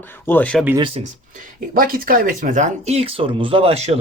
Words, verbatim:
ulaşabilirsiniz. Vakit kaybetmeden ilk sorumuzla başlayalım.